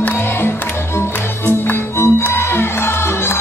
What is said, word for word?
(no speech)